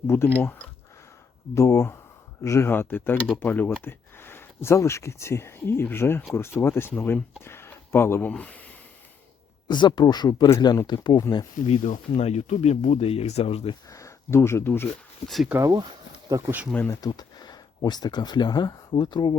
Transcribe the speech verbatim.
будемо дожигати, так, допалювати залишки ці і вже користуватись новим паливом. Запрошую переглянути повне відео на ютубі, буде, як завжди, дуже-дуже цікаво. Також в мене тут ось така фляга литрова.